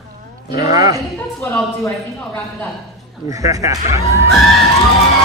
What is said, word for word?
You know, uh, I think that's what I'll do. I think I'll wrap it up.